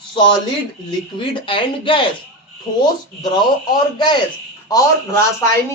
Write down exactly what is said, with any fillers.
solid, liquid and gas, ठोस, द्रव और गैस, और रासायनिक